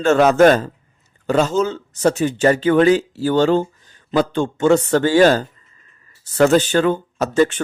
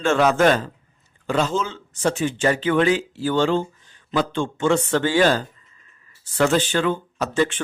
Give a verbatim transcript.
ರಾದ ರಾಹುಲ್ ಸತೀಶ್ ಜಾರಕಿಹೊಳಿ ಇವರು ಮತ್ತು ಪುರಸಭೆಯ ಸದಸ್ಯರು ಅಧ್ಯಕ್ಷರು